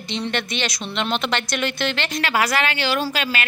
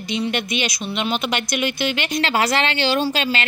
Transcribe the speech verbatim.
ডিমটা দিয়ে সুন্দর মতো বাজ্যে লইতে হইবে। ডিমটা ভাজার আগে ওরকম করে